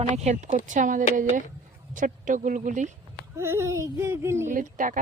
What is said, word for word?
অনেক হেল্প করছে আমাদের এই যে ছোট্ট গুলগুলি গুলগুলি টাকা